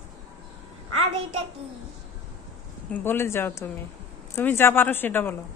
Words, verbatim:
আর এটা কি বলে যাও তুমি তুমি যা পারো সেটা বলো।